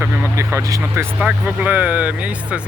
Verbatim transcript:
sobie mogli chodzić. No to jest tak w ogóle miejsce